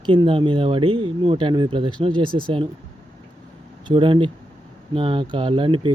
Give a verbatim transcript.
కింద మీద పడి నూట ఎనిమిది ప్రదక్షిణలు చేసేసాను. చూడండి నా కాళ్ళని